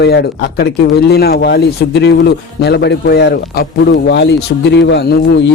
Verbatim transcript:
పోయాడు. అక్కడికి వెళ్ళిన వాలి సుగ్రీవులు నిలబడిపోయారు. అప్పుడు వాలి, సుగ్రీవ, నువ్వు